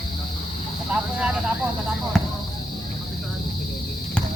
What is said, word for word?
Katapon na, katapon, katapon.